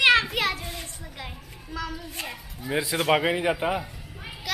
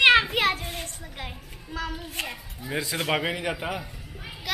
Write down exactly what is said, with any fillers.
यहाँ भी आ जाओ, रेस लगाए, मामू भी है। मेरे से तो भागा ही नहीं जाता।